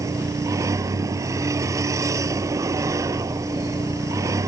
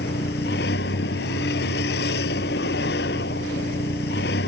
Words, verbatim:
(no speech)